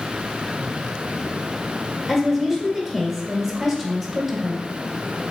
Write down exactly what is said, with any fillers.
as was usually the case when this question was put to her.